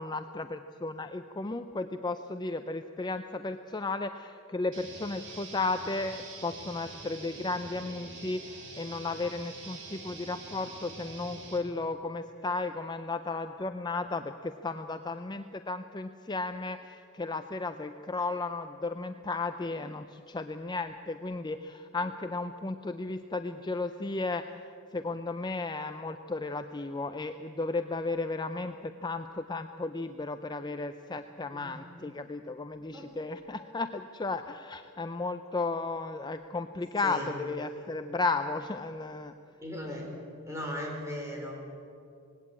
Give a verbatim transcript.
un'altra persona e comunque ti posso dire per esperienza personale che le persone sposate possono essere dei grandi amici e non avere nessun tipo di rapporto se non quello come stai, come è andata la giornata, perché stanno da talmente tanto insieme che la sera se crollano addormentati e non succede niente. Quindi anche da un punto di vista di gelosie, secondo me è molto relativo e dovrebbe avere veramente tanto tempo libero per avere sette amanti, capito? Come dici te, cioè è molto è complicato, Sì, devi essere bravo. Cioè, n- no, è, no, è vero.